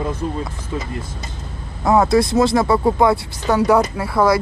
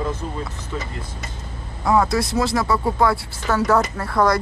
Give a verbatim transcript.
Образовывает в сто десять. А, то есть можно покупать в стандартный холодильник.